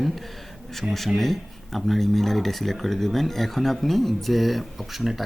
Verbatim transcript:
সমস্যা নেই, আপনার ইমেল আইডিটা সিলেক্ট করে দেবেন। এখন আপনি যে অপশনে